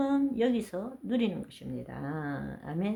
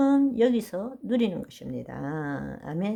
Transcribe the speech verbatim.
여기서 누리는 것입니다. 아멘.